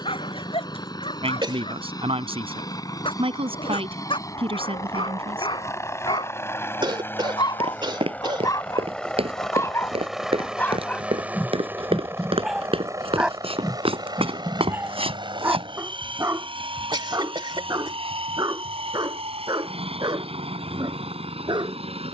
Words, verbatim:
Going to leave us, and I'm seasick. Michael's kite, Peter said without interest.